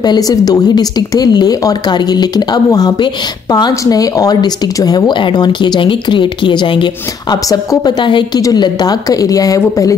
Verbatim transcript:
पहले सिर्फ दो ही डिस्ट्रिक्ट थे, लेह और कारगिल, लेकिन अब वहाँ पे पांच नए और डिस्ट्रिक्ट जो है वो ऐड ऑन किए जाएंगे, क्रिएट किए जाएंगे। आप सबको पता है कि जो लद्दाख का एरिया है वो पहले